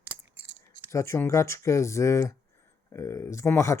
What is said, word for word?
zaciągaczkę z, z dwoma haczykami.